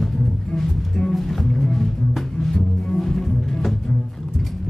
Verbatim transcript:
(no speech)